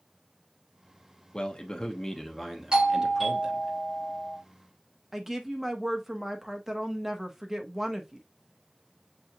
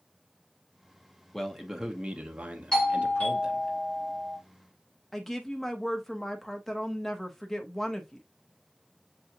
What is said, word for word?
Well, it behooved me to divine them and to probe them. I give you my word for my part that I'll never forget one of you.